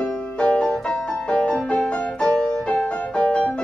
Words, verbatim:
(no speech)